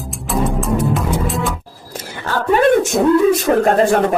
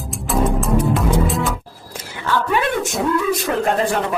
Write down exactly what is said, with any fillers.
আপনারা দেখছেন নিউজ কলকাতা জনপদ।